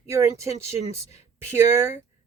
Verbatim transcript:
your intentions pure,